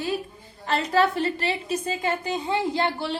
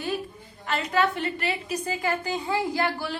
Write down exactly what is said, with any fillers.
ultra filtrate किसे कहते हैं या गोल